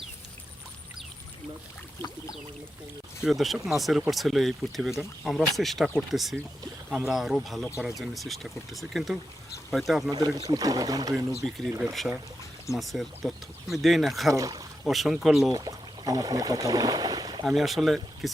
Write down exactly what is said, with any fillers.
প্রিয় দর্শক, মাছের উপর ছিল এই প্রতিবেদন। আমরা চেষ্টা করতেছি, আমরা আরও ভালো করার জন্য চেষ্টা করতেছি, কিন্তু হয়তো আপনাদের প্রতিবেদন রেণু বিক্রির ব্যবসা মাছের তথ্য আমি দেই না, কারণ অসংখ্য লোক আমাকে নিয়ে কথা বলে। আমি আসলে কিছু